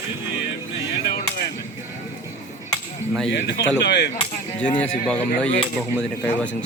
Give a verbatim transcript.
నా ఈ కలు జూనియర్స్ విభాగంలో ఏ బహుమతిని కైవసం